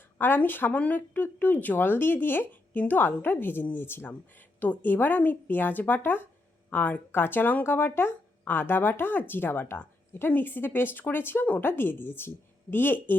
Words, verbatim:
আর আমি সামান্য একটু একটু জল দিয়ে দিয়ে কিন্তু আলুটা ভেজে নিয়েছিলাম। তো এবার আমি পেঁয়াজ বাটা আর কাঁচা লঙ্কা বাটা, আদা বাটা আর জিরা বাটা এটা মিক্সিতে পেস্ট করেছিলাম, ওটা দিয়ে দিয়েছি। দিয়ে